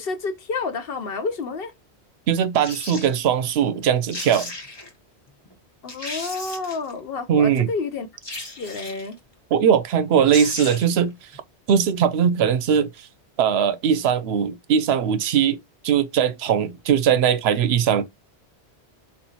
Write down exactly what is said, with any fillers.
甚至跳的号码，为什么呢？就是单数跟双数这样子跳。哦，哇，我这个嗯，有点难解嘞。我因为我看过类似的，就是不是它不是可能是呃一三五一三五七就在同就在那一排就一三